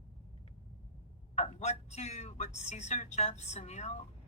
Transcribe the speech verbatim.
Uh, what do what Caesar Jeff Sunil?